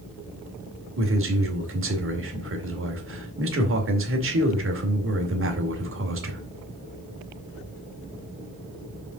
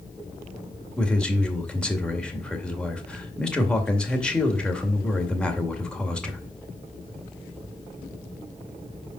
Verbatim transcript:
With his usual consideration for his wife, Mister Hawkins had shielded her from the worry the matter would have caused her.